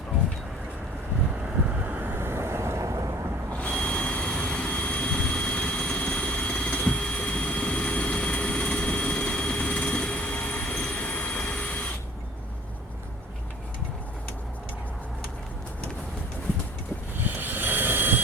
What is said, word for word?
(no speech)